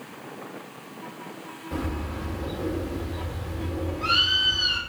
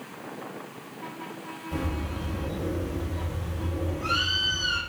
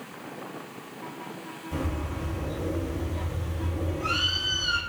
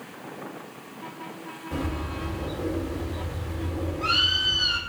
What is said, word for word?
(no speech)